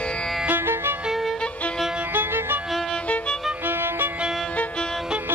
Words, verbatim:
(no speech)